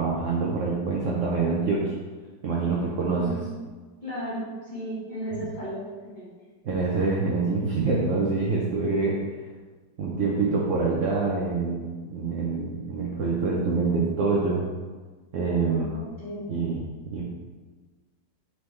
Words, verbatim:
trabajando por allá pues, en Santa Fe de Antioquia. Imagino que conoces. En ese, en ese infierno, sí, estuve un tiempito por allá en, en el, en el proyecto del túnel del Toyo. eh, y, y